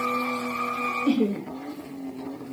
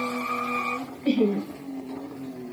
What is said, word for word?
(no speech)